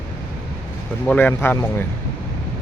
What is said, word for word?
เป็นโมเลนผ่านมองนี่